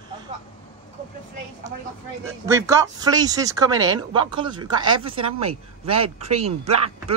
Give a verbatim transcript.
I've got a couple of fleeces. I've only got three of these. We've got fleeces coming in. What colours? We've got everything, haven't we? Red, cream, black, blue.